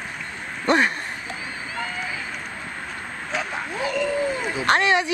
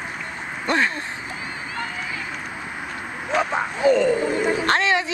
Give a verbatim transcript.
Allez, vas-y.